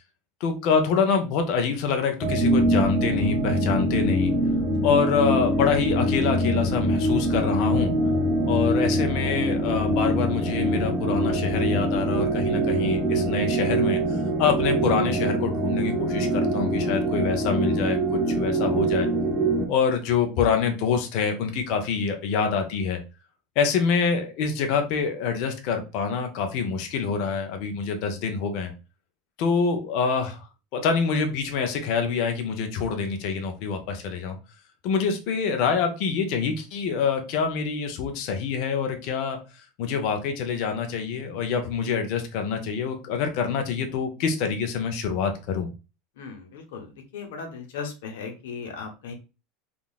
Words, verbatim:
तो क थोड़ा ना बहुत अजीब-सा लग रहा है, एक तो किसी को जानते नहीं, पहचानते नहीं और अ, बड़ा ही अकेला-अकेला सा महसूस कर रहा हूँ। और ऐसे में अ, बार-बार मुझे मेरा पुराना शहर याद आ रहा है और कहीं न कहीं इस नए शहर में अपने पुराने शहर को ढूँढने की कोशिश करता हूँ कि शायद कोई वैसा मिल जाए, कुछ वैसा हो जाए। और जो पुराने दोस्त हैं, उनकी काफ़ी य याद आती है। ऐसे में इस जगह पे एडजस्ट कर पाना काफ़ी मुश्किल हो रहा है, अभी मुझे दस दिन हो गए हैं। तो अ, पता नहीं मुझे बीच में ऐसे ख़्याल भी आए कि मुझे छोड़ देनी चाहिए नौकरी, वापस चले जाऊँ। तो मुझे इस पे राय आपकी ये चाहिए कि अ, क्या मेरी ये सोच सही है और क्या मुझे वाक़ई चले जाना चाहिए और या फिर मुझे एडजस्ट करना चाहिए? और अगर करना चाहिए तो किस तरीके से मैं शुरुआत करूँ? हुँ, बिल्कुल। देखिए, बड़ा दिलचस्प है कि आप कहीं